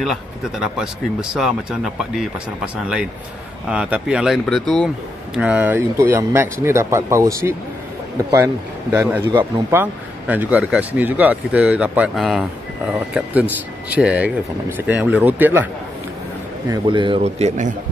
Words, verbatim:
Inilah kita tak dapat skrin besar macam dapat di pasaran-pasaran lain. Uh, tapi yang lain daripada tu, uh, untuk yang Max ni dapat power seat depan dan uh, juga penumpang, dan juga dekat sini juga kita dapat uh, uh, captain's chair, misalkan yang boleh rotate lah. Ni boleh rotate ni.